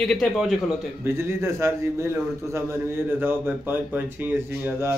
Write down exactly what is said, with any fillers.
कितने पहुंचे खलोते बिजली दे सर जी बिल और तुसा मैंने ये दसाओ भाई पाँच पाँच छह अस्सी हजार